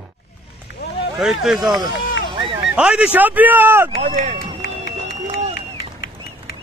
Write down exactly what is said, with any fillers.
Kayıttayız abi. Haydi şampiyon! Hadi.